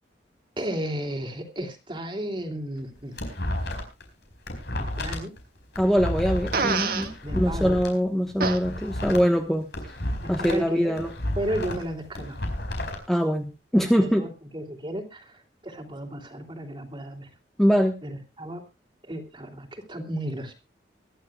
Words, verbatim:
Eh, está en... Ah, pues la voy a ver. No sonó, no sonó gratis. O sea, bueno, pues así es la vida, ¿no? Pero yo me la descargo. Ah, bueno. Que si quieres, te la puedo pasar para que la puedas ver. Vale. Pero estaba, eh, la verdad es que está muy gracioso.